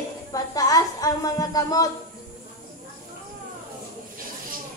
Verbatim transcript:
Pataas ang mga kamot.